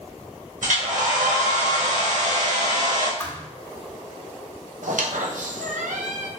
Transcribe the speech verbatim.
(no speech)